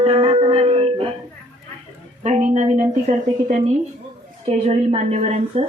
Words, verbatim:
बहिणींना विनंती करते की त्यांनी स्टेजवरील मान्यवरांचं